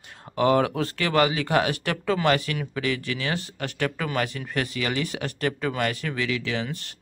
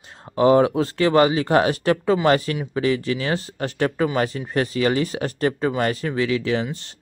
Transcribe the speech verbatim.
और उसके बाद लिखा स्ट्रेप्टोमाइसिन पेरिजीनियस, स्ट्रेप्टोमाइसिन फेसियालिस, स्ट्रेप्टोमाइसिन विरिडियंस